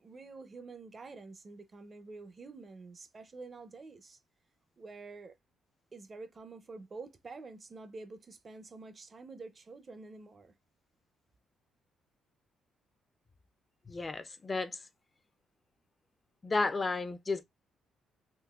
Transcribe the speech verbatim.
real human guidance and becoming real humans, especially nowadays, where it's very common for both parents not be able to spend so much time with their children anymore. Yes, that's that line just